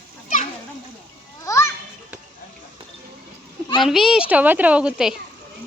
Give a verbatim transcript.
ನಾನು ಇಷ್ಟ ಅವತ್ರ ಹೋಗುತ್ತೆ.